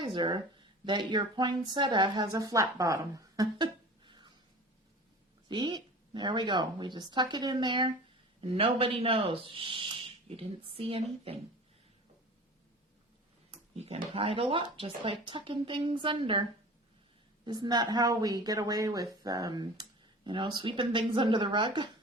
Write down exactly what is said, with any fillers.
that your poinsettia has a flat bottom. See? There we go. We just tuck it in there and nobody knows. Shh, you didn't see anything. You can hide a lot just by tucking things under. Isn't that how we did away with, um, you know, sweeping things under the rug?